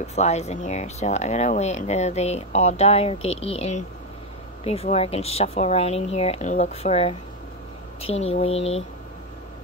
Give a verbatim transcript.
flies in here, so I gotta wait until they all die or get eaten before I can shuffle around in here and look for teeny weeny.